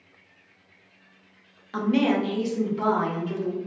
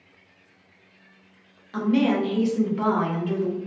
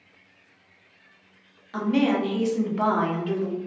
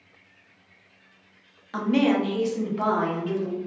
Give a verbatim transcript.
A man hastened by under the